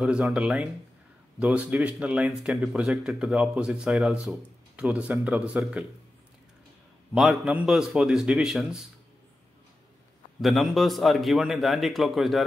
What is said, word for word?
horizontal line. Those divisional lines can be projected to the opposite side also through the center of the circle. Mark numbers for these divisions. The numbers are given in the anti-clockwise direction.